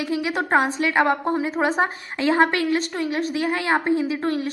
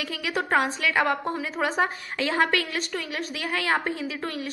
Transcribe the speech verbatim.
देखेंगे तो ट्रांसलेट, अब आपको हमने थोड़ा सा यहाँ पे इंग्लिश टू इंग्लिश दिया है, यहाँ पे हिंदी टू इंग्लिश